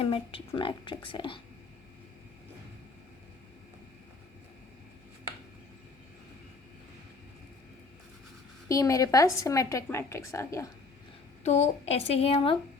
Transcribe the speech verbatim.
Symmetric matrix है। P मेरे पास symmetric matrix आ गया। तो ऐसे ही हम अब